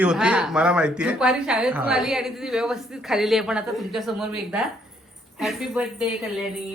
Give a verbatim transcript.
होती मला माहिती आहे. दुपारी शाळेतून आली आणि ती व्यवस्थित खाल्लेली आहे. पण आता तुमच्या समोर मी एकदा हॅपी बर्थडे कल्याणी.